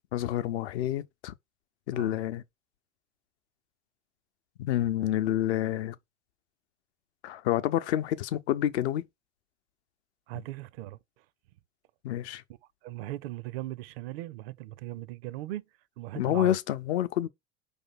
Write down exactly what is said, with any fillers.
أصغر محيط. ال مم، ال هو يعتبر في محيط اسمه القطبي الجنوبي. هديك اختيارات: ماشي. المحيط المتجمد الشمالي، المحيط المتجمد الجنوبي، المحيط ما هو يا العربي. اسطى ما هو القطب.